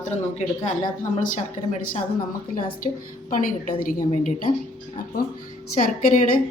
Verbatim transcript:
മാത്രം നോക്കിയെടുക്കുക. അല്ലാതെ നമ്മൾ ശർക്കര മേടിച്ചാൽ അത് നമുക്ക് ലാസ്റ്റ് പണി കിട്ടാതിരിക്കാൻ വേണ്ടിയിട്ട്. അപ്പോൾ ശർക്കരയുടെ